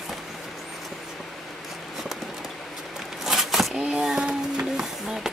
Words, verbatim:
And